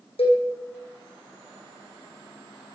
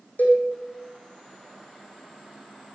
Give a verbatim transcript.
(no speech)